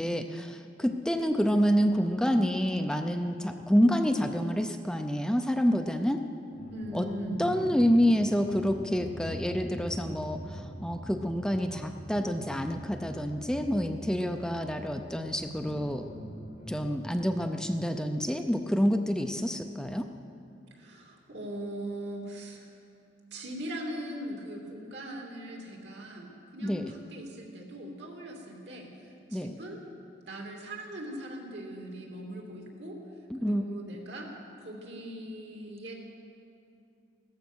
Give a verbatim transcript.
네. 그때는 그러면은 공간이 많은 자 공간이 작용을 했을 거 아니에요, 사람보다는? 어떤 음. 의미에서 그렇게 그러니까 예를 들어서 뭐 어 그 공간이 작다든지 아늑하다든지 뭐 인테리어가 나를 어떤 식으로 좀 안정감을 준다든지 뭐 그런 것들이 있었을까요? 어 집이라는 그 공간을 제가 그냥 네. 밖에 있을 때도 떠올렸을 때 네. 집은 나를 사랑하는 사람들이 머물고 있고 음. 그리고 내가 거기에